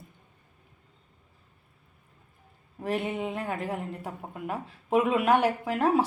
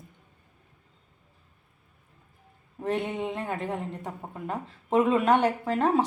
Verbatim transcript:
వేలిలోనే కడగాలండి తప్పకుండా. పురుగులు ఉన్నా లేకపోయినా